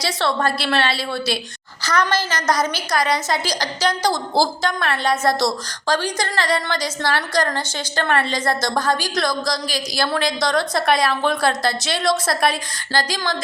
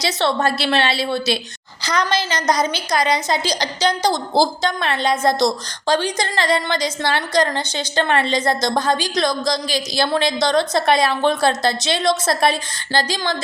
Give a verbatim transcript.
चे सौभाग्य मिळाले होते. हा महिना धार्मिक कार्यांसाठी अत्यंत उत्तम मानला जातो. पवित्र नद्यांमध्ये स्नान करणं श्रेष्ठ मानलं जातं. भाविक लोक गंगेत, यमुनेत दररोज सकाळी आंघोळ करतात. जे लोक सकाळी नदीमध्ये